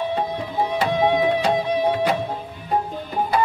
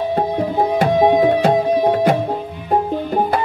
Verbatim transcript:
(no speech)